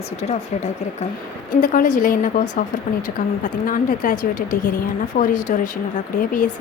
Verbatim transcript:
சுட்டு அஃபிலேட் ஆகியிருக்கேன். இந்த காலேஜில் என்ன கோர்ஸ் ஆஃபர் பண்ணிகிட்ருக்காங்கன்னு பார்த்தீங்கன்னா, under graduate டிகிரியான four years duration இருக்கக்கூடிய பிஎஸ்சி